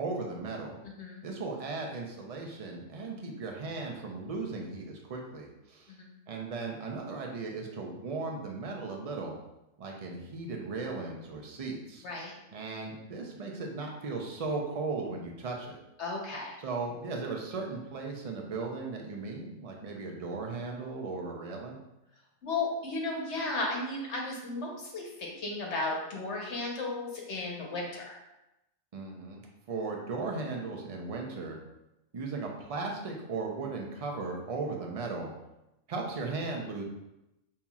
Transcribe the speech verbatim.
over the metal. Mm-hmm. This will add insulation and keep your hand from losing heat as quickly. Mm-hmm. And then another idea is to warm the metal a little, like in heated railings or seats. Right. And this makes it not feel so cold when you touch it. Okay. So, yeah, is there a certain place in a building that you mean? Like maybe a door handle or a railing? Well, you know, yeah, I mean, I was mostly thinking about door handles in the winter. hmm For door handles in winter, using a plastic or wooden cover over the metal helps your hand lose